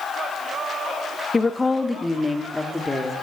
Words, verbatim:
He recalled the evening of the day.